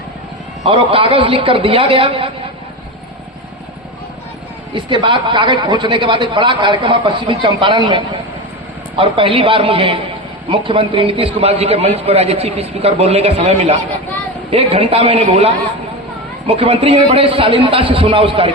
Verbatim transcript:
और वो कागज लिखकर दिया गया। इसके बाद कागज पहुंचने के बाद एक बड़ा कार्यक्रम है पश्चिमी चंपारण में, और पहली बार मुझे मुख्यमंत्री नीतीश कुमार जी के मंच पर एज चीफ स्पीकर बोलने का समय मिला। एक घंटा मैंने बोला, मुख्यमंत्री ने बड़े शालीनता से सुना उस कार्यक्रम।